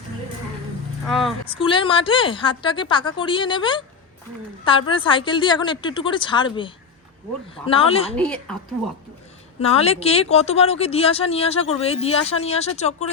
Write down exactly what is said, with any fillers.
স্কুলের মাঠে হাতটাকে পাকা করিয়ে নেবে, তারপরে সাইকেল দিয়ে এখন একটু একটু করে ছাড়বে, না হলে না হলে কে কতবার ওকে দিয়ে আসা নিয়ে আসা করবে। এই দিয়ে আসা নিয়ে আসার চক্করে